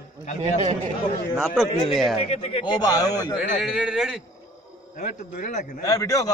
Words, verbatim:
নাটক নিয়ে ও ভাই ওই রেডি রেডি রেডি আমি একটু দূরে রাখেন ভিডিও